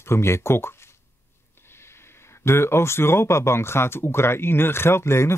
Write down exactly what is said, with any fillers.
premier Kok. De Oost-Europa-bank gaat Oekraïne geld lenen